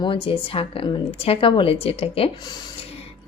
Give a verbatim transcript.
যে ছাকা মানে ছ্যাঁকা বলে যেটাকে,